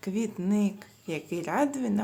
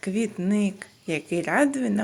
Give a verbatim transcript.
квітник, який радує нам